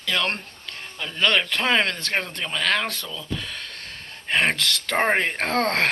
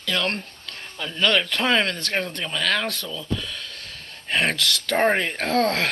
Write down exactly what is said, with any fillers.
You know, another time, and this guy was thinking I'm an asshole. And I just started. Oh.